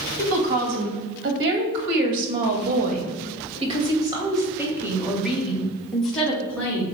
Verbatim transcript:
People called him a very queer small boy because he was always thinking or reading instead of playing.